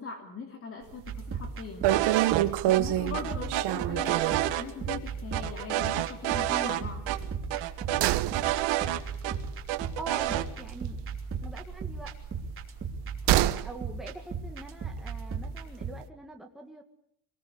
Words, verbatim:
Opening and closing shower door. او بقيت احس ان انا مثلا الوقت اللي انا ابقى فاضيه